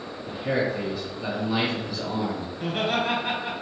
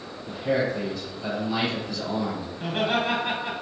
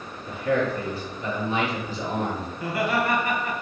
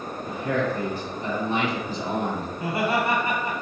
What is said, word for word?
Heracles got a knife in his arm.